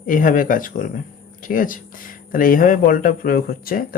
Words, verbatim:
এইভাবে কাজ করবে, ঠিক আছে। তাহলে এইভাবে বলটা প্রয়োগ হচ্ছে।